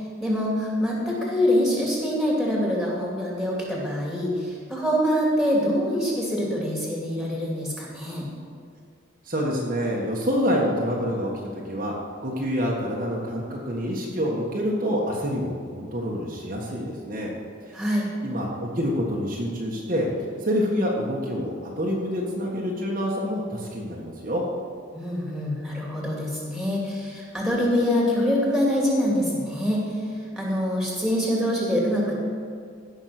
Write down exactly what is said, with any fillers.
でも、全く練習していないトラブルが本番で起きた場合、パフォーマーってどう意識すると冷静でいられるんですかね。そうですね。予想外のトラブルが起きたときは、呼吸や体の感覚に意識を向けると焦りもコントロールしやすいですね。はい。今起きることに集中して、セリフや動きをアドリブでつなげる柔軟さも助けになりますよ。うんうん、なるほどですね。アドリブや協力が大事なんですね。あの、出演者同士でうまく